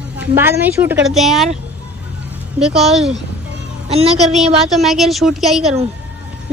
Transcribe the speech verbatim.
बाद में शूट करते हैं यार, बिकॉज अन्ना कर रही है बात तो मैं अकेले शूट क्या ही करूँ।